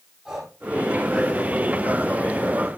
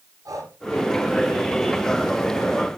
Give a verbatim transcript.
(no speech)